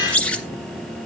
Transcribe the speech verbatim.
(no speech)